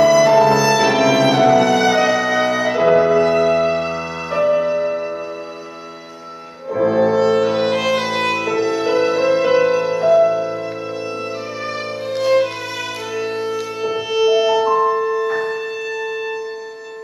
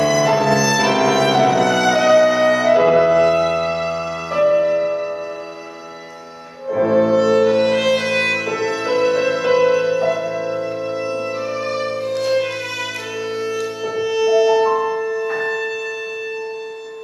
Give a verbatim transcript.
(no speech)